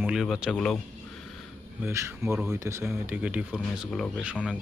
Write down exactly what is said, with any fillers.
মুলির বাচ্চাগুলোও বেশ বড় হইতেছে, ওইদিকে ডিফরমেসগুলো বেশ অনেক